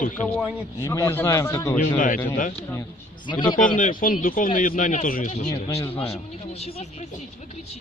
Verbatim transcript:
Кого они... И мы не знаем такого не человека. Не знаете, да? Нет. И духовный, фонд «Духовное единение» тоже не слышали? Нет, мы не знаем.